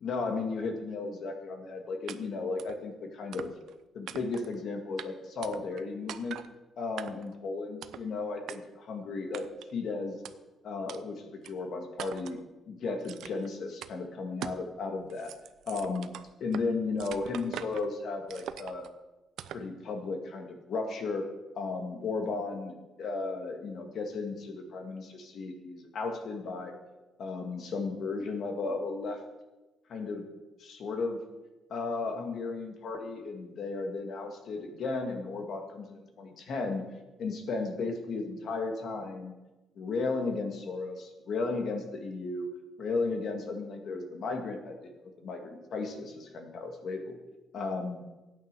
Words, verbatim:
No, I mean, you hit the nail exactly on the head. Like, it, you know, like I think the kind of the biggest example is like the solidarity movement um, in Poland. You know, I think Hungary, like Fidesz, uh, which is Viktor Orban's party, gets its genesis kind of coming out of out of that. Um, and then, you know, him and Soros have like a pretty public kind of rupture. Um, Orban, uh, you know, gets into the prime minister seat. He's ousted by um, some version of a, of a left kind of sort of uh, Hungarian party, and they are then ousted again, and Orban comes in in twenty ten and spends basically his entire time railing against Soros, railing against the E U, railing against, I mean, like there's the migrant, I think, the migrant crisis is kind of how it's labeled. Um,